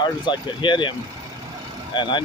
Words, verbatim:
hard as I could hit him, and I